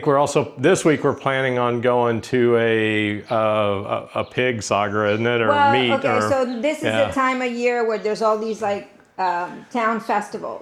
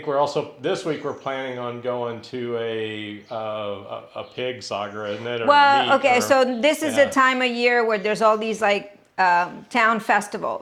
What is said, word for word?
We're also, this week we're planning on going to a uh, a, a pig saga, isn't it, or well, meat? Okay, or, so this is yeah. a time of year where there's all these like um, town festivals.